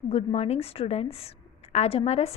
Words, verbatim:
Good morning students. आज हमारा